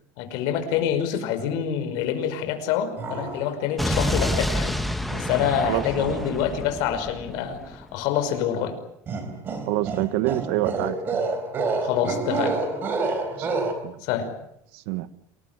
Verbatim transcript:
هكلمك تاني يا يوسف، عايزين نلم الحاجات سوا، وانا هكلمك تاني نظبط مكان. بس انا محتاج خلاص. اقوم دلوقتي بس علشان آه، اخلص اللي ورايا. خلاص هنكلمني في أي وقت عادي. خلاص اتفقنا. ماشي. سلام. سلام.